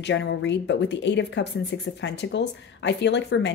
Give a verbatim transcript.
general read, but with the Eight of Cups and Six of Pentacles, I feel like for many